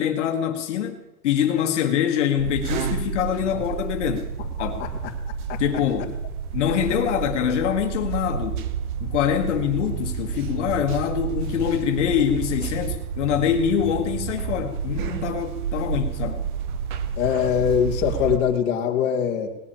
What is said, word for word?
entrado na piscina, pedido uma cerveja e um petisco e ficado ali na borda bebendo. Tá? Tipo, não rendeu nada, cara. Geralmente eu nado em quarenta minutos que eu fico lá, eu nado um quilômetro e meio, um e seiscentos. Eu nadei mil ontem e saí fora. Não tava, tava ruim, sabe? É, isso, a qualidade da água é...